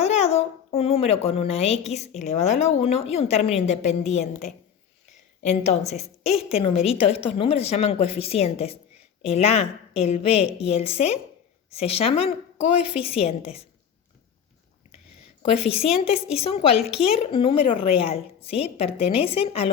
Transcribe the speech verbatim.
cuadrado, un número con una x elevado a la uno y un término independiente. Entonces, este numerito, estos números se llaman coeficientes. El a, el b y el c se llaman coeficientes. Coeficientes y son cualquier número real, ¿sí? Pertenecen a los